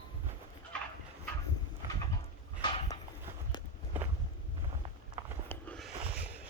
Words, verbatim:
(no speech)